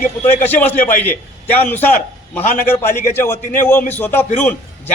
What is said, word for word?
पुतळे कसे बसले पाहिजे त्यानुसार महानगरपालिकेच्या वतीने व मी स्वतः फिरून